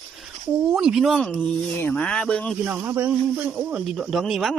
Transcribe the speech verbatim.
อู้นี่พี่น้องนี่มาเบิ้งพี่น้องมาเบิ้งเบิ้งโอ้ดอกนี่วาง